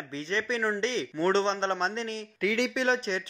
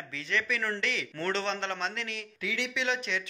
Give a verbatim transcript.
BJP నుండి మూడు వందల మందిని టీడీపీలో చేర్చు